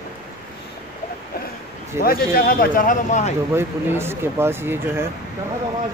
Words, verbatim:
Dubai police के पास ये जो है